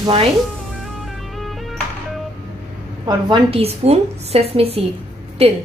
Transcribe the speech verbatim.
अजवाइन और one teaspoon sesame seed तिल।